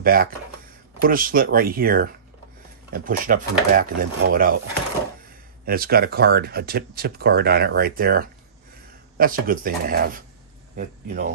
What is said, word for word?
back, put a slit right here and push it up from the back and then pull it out. And it's got a card, a tip tip card on it right there. That's a good thing to have. It, you know,